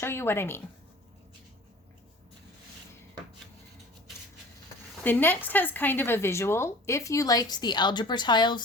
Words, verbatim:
Show you what I mean. The next has kind of a visual. If you liked the algebra tiles